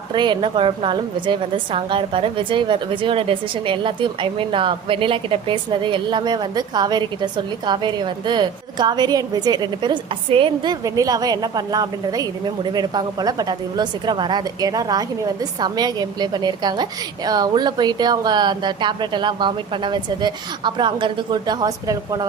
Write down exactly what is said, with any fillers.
டாக்டரே என்ன குழப்பினாலும் விஜய் வந்து ஸ்ட்ராங்காக இருப்பார். விஜய் விஜயோட டெசிஷன் எல்லாத்தையும் ஐ மீன் வெண்ணிலா கிட்ட பேசினது எல்லாமே வந்து காவேரி கிட்ட சொல்லி காவேரி வந்து காவேரி அண்ட் விஜய் ரெண்டு பேரும் சேர்ந்து வெண்ணிலாவை என்ன பண்ணலாம் அப்படின்றத இனிமேல் முடிவெடுப்பாங்க போல. பட் அது இவ்வளோ சீக்கிரம் வராது. ஏன்னா ராகினி வந்து செம்மையாக கேம் பிளே பண்ணியிருக்காங்க. உள்ளே போயிட்டு அவங்க அந்த டேப்லெட் எல்லாம் வாமிட் பண்ண வச்சது, அப்புறம் அங்கேருந்து கூப்பிட்டு ஹாஸ்பிட்டலுக்கு போன